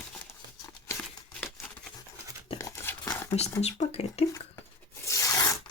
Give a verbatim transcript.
Так, ось наш пакетик.